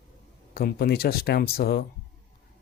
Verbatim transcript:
कंपनीच्या स्टॅम्पसह